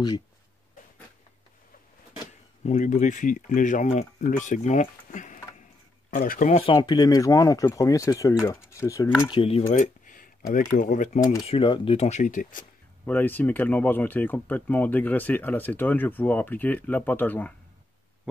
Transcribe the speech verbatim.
bougie. On lubrifie légèrement le segment. Voilà, je commence à empiler mes joints. Donc le premier, c'est celui-là. C'est celui qui est livré avec le revêtement dessus, la d'étanchéité. Voilà, ici mes cadenas de base ont été complètement dégraissés à l'acétone. Je vais pouvoir appliquer la pâte à joint.